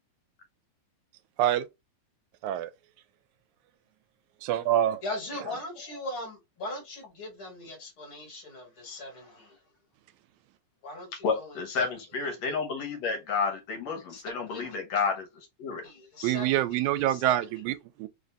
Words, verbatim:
All right. All right. So, uh, Yazoo, why don't you um, why don't you give them the explanation of the seventy? Why don't you well, go the seven spirits? They don't believe that God is. They Muslims. They don't believe that God is the spirit. We yeah, we know y'all got we